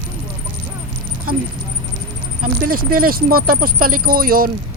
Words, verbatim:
Ang, ang bilis-bilis mo tapos paliko yun.